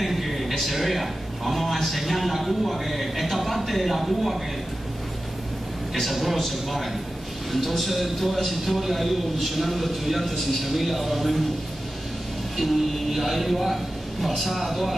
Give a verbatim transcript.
Que, que se vea. Vamos a enseñar la Cuba, que esta parte de la Cuba que, que se puede observar aquí. Entonces toda esa historia ha ido evolucionando estudiantes sin semilla ahora mismo. Y ahí va basada toda